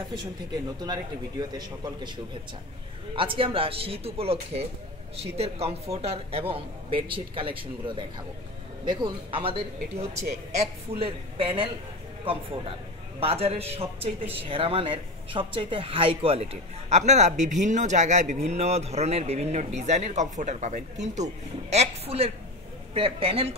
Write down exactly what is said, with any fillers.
Fashion থেকে নতুন আরেকটি ভিডিওতে সকলকে শুভেচ্ছা। আজকে আমরা শীত উপলক্ষে শীতের কমফোর্টার এবং বেডশিট কালেকশনগুলো দেখাবো। দেখুন, আমাদের এটি হচ্ছে এক ফুলের প্যানেল কমফোর্টার, বাজারের সবচাইতে সেরা মানের, সবচাইতে হাই কোয়ালিটির। আপনারা বিভিন্ন জায়গায় বিভিন্ন ধরনের বিভিন্ন ডিজাইনের কমফোর্টার পাবেন, কিন্তু এক ফুলের প্যানেল